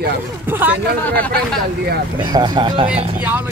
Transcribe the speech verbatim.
Señor, reprenda al diablo.